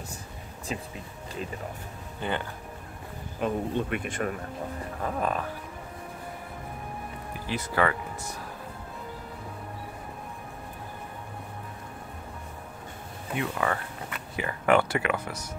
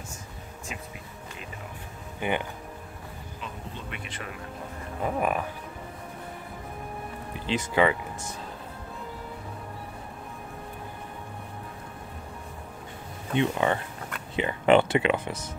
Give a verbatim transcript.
It seems to be gated off. Yeah. Oh, look, we can show them. Ah. The East Gardens. You are here. Oh, ticket office.